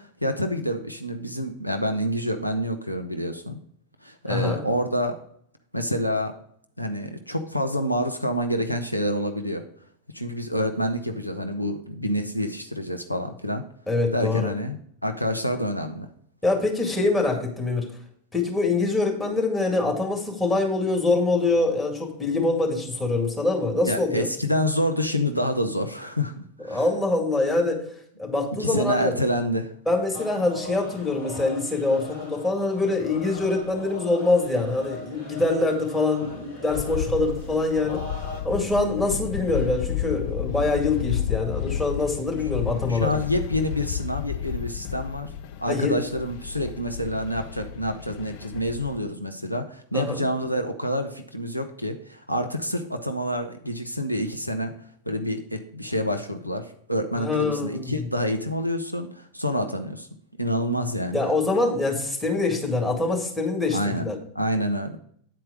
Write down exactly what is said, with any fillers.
Ya tabii ki de şimdi bizim, ya ben İngilizce öğretmenliği okuyorum biliyorsun. Ee, Aha. Orada mesela yani çok fazla maruz kalman gereken şeyler olabiliyor. Çünkü biz öğretmenlik yapacağız. Hani bu bir nesil yetiştireceğiz falan filan Evet, derken doğru. hani arkadaşlar da önemli. Ya peki şeyi merak ettim Emir. Peki bu İngilizce öğretmenlerin de yani ataması kolay mı oluyor, zor mu oluyor? Yani çok bilgim olmadığı için soruyorum sana ama nasıl Ya oluyor? eskiden zordu, şimdi daha da zor. Allah Allah, yani ya baktığın İki zaman sene hani ertelendi. ben mesela hani şey hatırlıyorum, mesela lisede, ortaokulda falan hani böyle İngilizce öğretmenlerimiz olmazdı yani. Hani giderlerdi falan, ders boş kalırdı falan yani. Ama şu an nasıl bilmiyorum yani, çünkü bayağı yıl geçti yani. Hani şu an nasıldır bilmiyorum Şu atamaları. an yepyeni bir sınav, yepyeni bir sistem var. Ha, ye- Arkadaşlarım sürekli mesela ne yapacak, ne yapacağız, ne yapacağız. Mezun oluyoruz mesela. Ne Aha. yapacağımıza dair o kadar bir fikrimiz yok ki. Artık sırf atamalar geciksin diye iki sene böyle bir et- bir şeye başvurdular. Öğretmenlik Ha. fakültesinde iki yıl daha eğitim alıyorsun, sonra atanıyorsun. İnanılmaz yani. Ya o zaman yani sistemi değiştirdiler. Atama sistemini Aynen, değiştirdiler. aynen öyle.